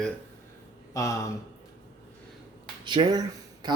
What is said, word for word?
it. Um, share, comment.